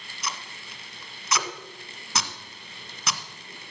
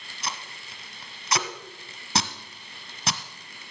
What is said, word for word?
(no speech)